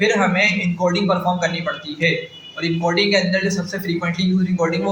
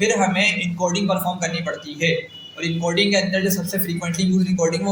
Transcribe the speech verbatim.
फिर हमें encoding perform करनी पड़ती है। और इनकोडिंग के अंदर जो सबसे फ्रीक्वेंटली यूज इनकोडिंग